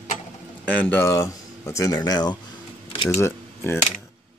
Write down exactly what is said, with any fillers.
And uh, that's in there now, is it? Yeah.